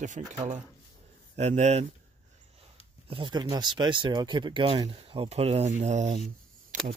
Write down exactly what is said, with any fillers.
different colour. And then if I've got enough space there, I'll keep it going. I'll put in, um, I'll